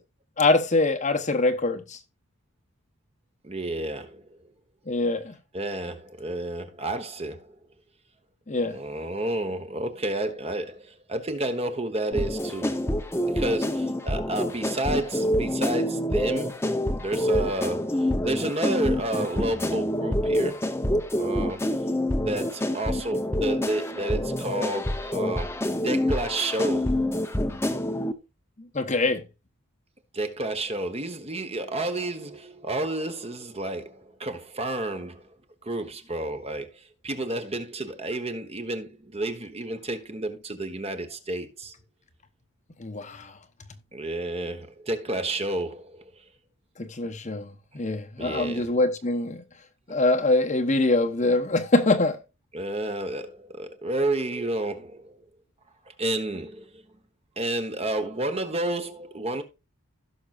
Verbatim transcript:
Arce, Arce Records. Yeah. Yeah. Yeah. Yeah. Arce. Yeah. Oh, okay. I, I I think I know who that is too, because uh, uh, besides besides them, there's a there's another uh, local group here um, that's also that, that, that it's called uh, Decla Show. Okay. Decla Show. These, these all these all this is like confirmed groups, bro. Like people that's been to the, even even they've even taken them to the United States. Wow. Yeah, Decla Show. Decla Show. Yeah, I- I'm Yeah. just watching uh, a, a video of them. Uh, very, you know, and and uh, one of those one